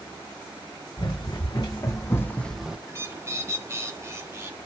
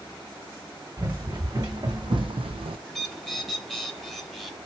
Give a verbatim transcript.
(no speech)